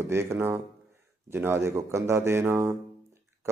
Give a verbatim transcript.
देखना, जनाजे को कंधा देना,